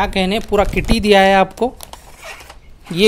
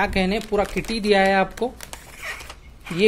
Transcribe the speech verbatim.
क्या कहने, पूरा किट ही दिया है आपको। ये